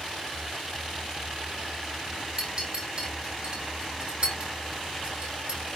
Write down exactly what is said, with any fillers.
(no speech)